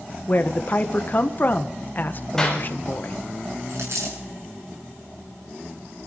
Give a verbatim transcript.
"Where did the piper come from?" asked the Martian boy.